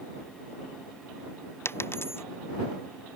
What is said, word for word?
(no speech)